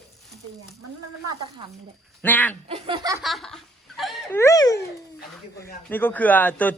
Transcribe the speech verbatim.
เป็นยังมันมันมาตะขำเลยแน่นนี่ก็คือตัว